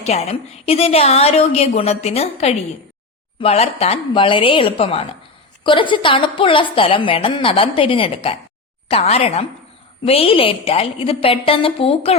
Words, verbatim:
ക്കാനും ഇതിന്റെ ആരോഗ്യ ഗുണത്തിന് കഴിയും. വളർത്താൻ വളരെ എളുപ്പമാണ്. കുറച്ച് തണുപ്പുള്ള സ്ഥലം വേണം നടാൻ തിരഞ്ഞെടുക്കാൻ. കാരണം വെയിലേറ്റാൽ ഇത് പെട്ടെന്ന് പൂക്കൾ